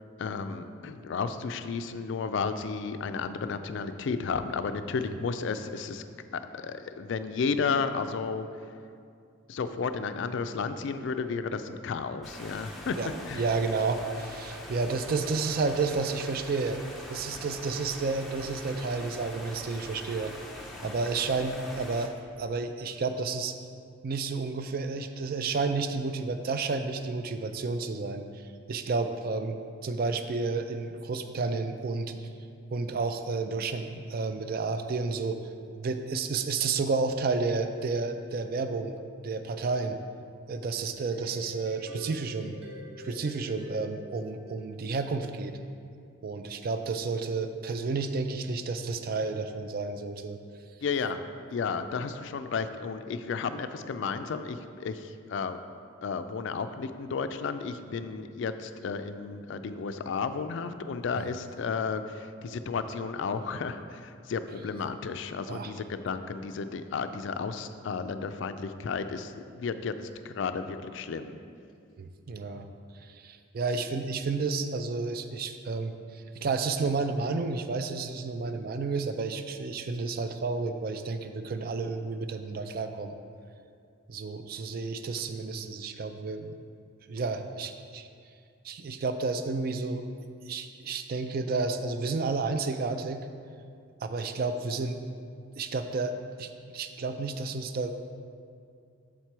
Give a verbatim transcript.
ähm, rauszuschließen, nur weil sie eine andere Nationalität haben. Aber natürlich muss es, es ist, äh, wenn jeder also sofort in ein anderes Land ziehen würde, wäre das ein Chaos. Ja, ja, ja genau. Ja, das, das, das ist halt das, was ich verstehe. Das ist, das, das ist, der, das ist der Teil des Arguments, den ich verstehe. Aber es scheint, aber, aber ich glaube, das ist nicht so ungefähr, ich, das, es scheint nicht die Motivation, das scheint nicht die Motivation zu sein. Ich glaube, ähm, zum Beispiel in Großbritannien und, und auch äh, Deutschland äh, mit der AfD und so, wird, ist, ist, ist das sogar auch Teil der, der, der Werbung der Parteien, äh, dass es, äh, dass es äh, spezifisch, um, spezifisch um, um, um die Herkunft geht. Und ich glaube, das sollte, persönlich denke ich nicht, dass das Teil davon sein sollte. Ja, ja, ja, da hast du schon recht. Und ich, wir haben etwas gemeinsam. Ich, ich äh, äh, wohne auch nicht in Deutschland. Ich bin jetzt äh, in äh, den U S A wohnhaft und da ist äh, die Situation auch äh, sehr problematisch. Also Ach. diese Gedanken, diese, die, äh, diese Ausländerfeindlichkeit ist, wird jetzt gerade wirklich schlimm. Ja, ja ich finde ich find es, also ich, ich ähm, klar, es ist nur meine Meinung, ich weiß, dass es nur meine Meinung ist, aber ich, ich finde es halt traurig, weil ich denke, wir können alle irgendwie miteinander klarkommen. So, so sehe ich das zumindest. Ich glaube, ja, ich, ich, ich glaube, da ist irgendwie so, ich, ich denke, dass, also wir sind alle einzigartig, aber ich glaube, wir sind, ich glaube, da, ich, ich glaube nicht, dass uns da